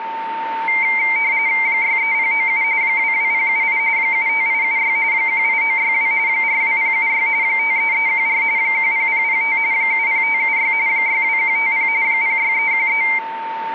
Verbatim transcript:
(no speech)